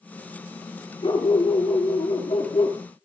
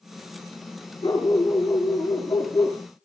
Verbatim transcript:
(no speech)